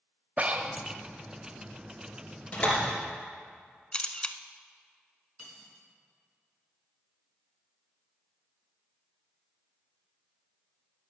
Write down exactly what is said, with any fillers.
(no speech)